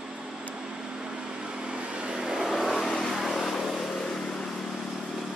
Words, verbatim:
(no speech)